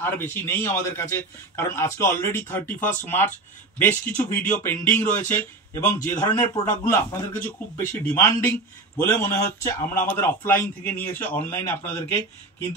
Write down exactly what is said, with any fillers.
আর বেশি নেই আমাদের কাছে, কারণ আজকে অলরেডি থার্টি ফার্স্ট মার্চ, বেশ কিছু ভিডিও পেন্ডিং রয়েছে এবং যে ধরনের প্রোডাক্টগুলো আপনাদের কাছে খুব বেশি ডিমান্ডিং বলে মনে হচ্ছে আমরা আমাদের অফলাইন থেকে নিয়ে এসে অনলাইনে আপনাদেরকে কিন্তু